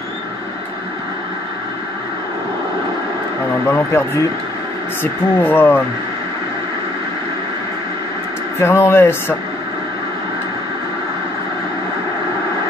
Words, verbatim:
Ah non, le ballon perdu. C'est pour euh, Fernandez.